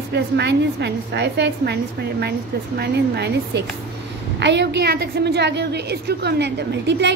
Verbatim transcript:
Plus minus minus five x minus minus plus minus minus six. I hope कि यहाँ तक समझ आ गई होगी। इस टू को हमने अंदर मल्टीप्लाई